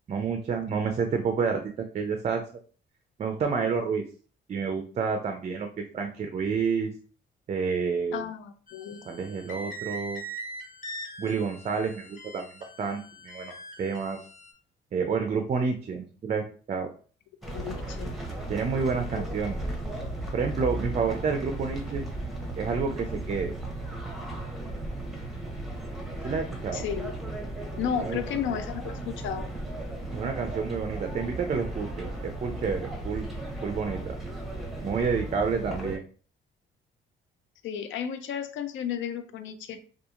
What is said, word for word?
no muchas, no me sé este poco de artistas que hay de salsa. Me gusta Maelo Ruiz y me gusta también lo que es Frankie Ruiz, eh, Ah, ok. ¿cuál es el otro? Willy González me gusta también bastante, muy buenos temas. Eh, o el grupo Nietzsche, no sé si lo has escuchado. Nietzsche. Tiene muy buenas canciones. Por ejemplo, mi favorita del grupo Nietzsche es algo que se quede. ¿Sí la has escuchado? Sí. No, creo que no, esa no la he escuchado. Es una canción muy bonita. Te invito a que lo escuches. Es full chévere, full, full bonita. Muy dedicable también. Sí, hay muchas canciones de Grupo Nietzsche.